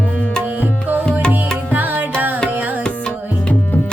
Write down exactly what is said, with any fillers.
(no speech)